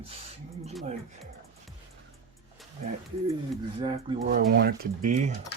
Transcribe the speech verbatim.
Seems like that is exactly where I want it to be.